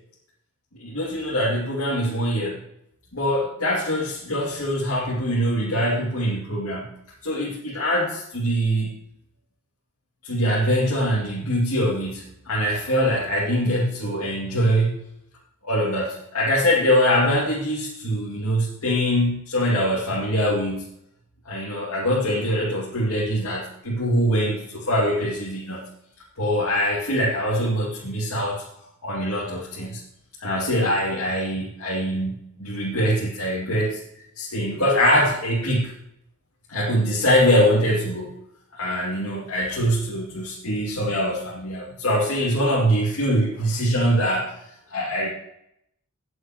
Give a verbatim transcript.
Don't you know that the program is one year? But that just just shows how people you know regard people in the program. So it, it adds to the to the adventure and the beauty of it. And I felt like I didn't get to enjoy all of that. Like I said, there were advantages to you know staying somewhere that I was familiar with, and you know I got to enjoy a lot of privileges that people who went to faraway places did not. But I feel like I also got to miss out on a lot of things, and I'll say I I I do regret it. I regret staying because I had a pick. I could decide where I wanted to go, and you know I chose to to stay somewhere I was familiar with. So I'm saying it's one of the few decisions that I, I